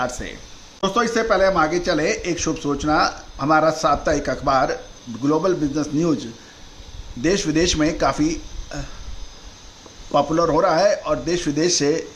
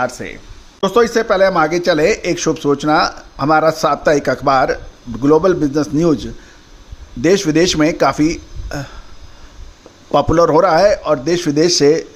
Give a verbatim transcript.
से। दोस्तों, इससे पहले हम आगे चले, एक शुभ सूचना। हमारा साप्ताहिक अखबार ग्लोबल बिजनेस न्यूज देश विदेश में काफ़ी पॉपुलर हो रहा है और देश विदेश से